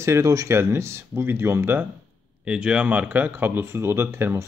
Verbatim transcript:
Seri'de hoş geldiniz. Bu videomda E C A marka kablosuz oda termostat